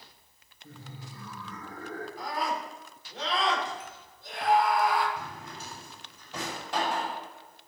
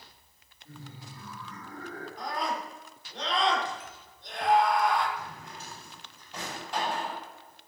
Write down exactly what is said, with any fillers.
(no speech)